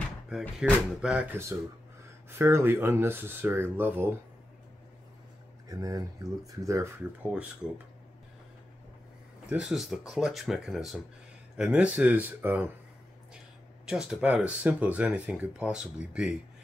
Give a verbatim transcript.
Back here in the back is a fairly unnecessary level, and then you look through there for your polar scope. This is the clutch mechanism, and this is uh, just about as simple as anything could possibly be.